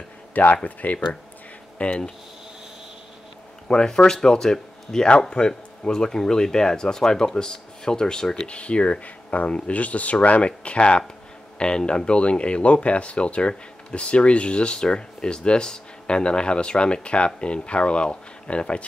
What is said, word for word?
D A C with paper. And when I first built it, the output was looking really bad, so that's why I built this filter circuit here. Um, there's just a ceramic cap, and I'm building a low-pass filter. The series resistor is this, and then I have a ceramic cap in parallel. And if I